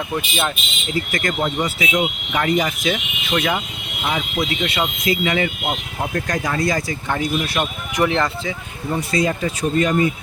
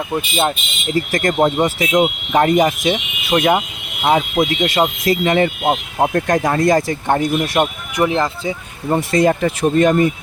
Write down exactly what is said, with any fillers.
করছি। আর এদিক থেকে বজবজ থেকেও গাড়ি আসছে সোজা, আর ওদিকে সব সিগন্যালের অপেক্ষায় দাঁড়িয়ে আছে, গাড়িগুলো সব চলে আসছে এবং সেই একটা ছবি আমি